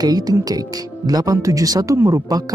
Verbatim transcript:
Kaiting Cake delapan tujuh satu merupakan